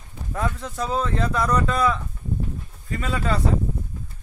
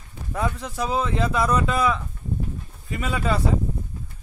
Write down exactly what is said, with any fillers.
তাৰপিছত চাব ইয়াত আৰু এটা ফিমেল এটা আছে